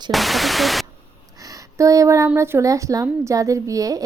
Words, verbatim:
ছিলাম ফটোশ্যুট। তো এবার আমরা চলে আসলাম যাদের বিয়ে